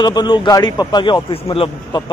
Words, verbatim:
अपन लोग गाड़ी पापा के ऑफिस मतलब पापा